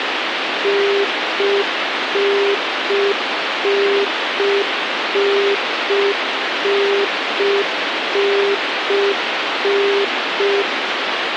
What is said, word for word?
(no speech)